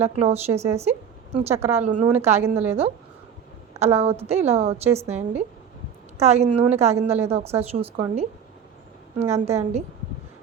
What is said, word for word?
ఇలా క్లోజ్ చేసేసి చక్రాలు నూనె కాగిందో లేదో అలా ఒత్తితే ఇలా వచ్చేసినాయండి. కాగి నూనె కాగిందో లేదో ఒకసారి చూసుకోండి. అంతే అండి.